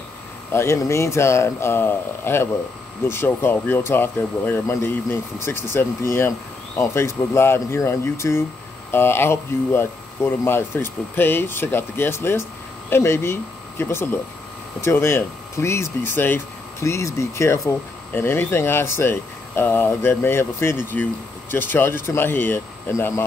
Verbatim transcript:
Uh, in the meantime, uh, I have a little show called Real Talk that will air Monday evening from six to seven p m on Facebook Live and here on YouTube. Uh, I hope you uh, go to my Facebook page, check out the guest list, and maybe give us a look. Until then, please be safe, please be careful, and anything I say uh, that may have offended you, just charge it to my head and not my